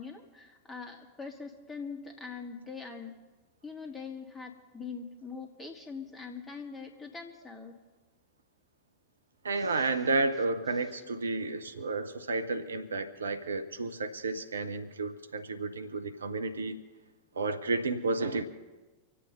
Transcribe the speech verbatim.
you know uh, persistent, and they are, you know they had been more patient and kinder to themselves. And, uh, and that uh, connects to the so- uh, societal impact, like uh, true success can include contributing to the community or creating positive